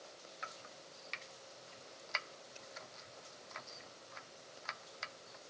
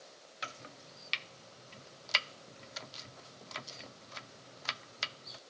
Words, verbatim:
(no speech)